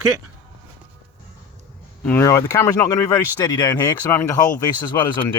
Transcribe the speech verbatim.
it. Right, the camera's not going to be very steady down here because I'm having to hold this as well as undo